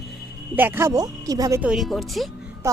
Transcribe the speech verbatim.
দেখাবো কিভাবে তৈরি করছি।